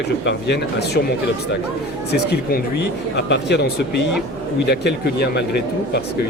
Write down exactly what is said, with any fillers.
je parvienne à surmonter l'obstacle. C'est ce qui le conduit à partir dans ce pays où il a quelques liens malgré tout, parce qu'il